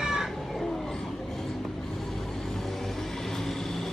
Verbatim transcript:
(no speech)